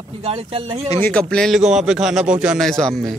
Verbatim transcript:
आपकी गाड़ी चल रही है, इनकी कंप्लेन लिखो, वहाँ पे खाना पहुँचाना है शाम में।